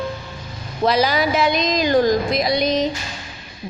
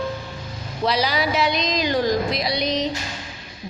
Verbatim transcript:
Wala dalilul fi'li